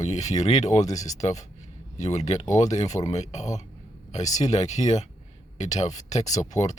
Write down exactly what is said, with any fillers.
If you read all this stuff, you will get all the information. Oh, I see like here, it have tech support